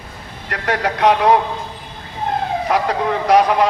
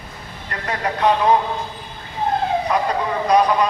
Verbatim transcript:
ਜਿੱਥੇ ਲੱਖਾਂ ਲੋਕ ਸਤਿਗੁਰੂ ਅਰਦਾਸ